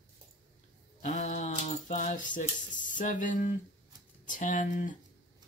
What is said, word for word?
Uh, five, six, seven, ten,